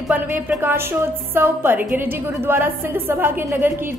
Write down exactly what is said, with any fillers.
तिरपनवे प्रकाशोत्सव पर गिरिडीह गुरुद्वारा सिंह सभा के नगर कीर्तन